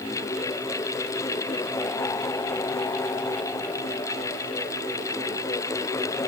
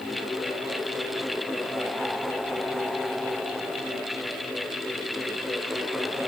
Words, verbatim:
(no speech)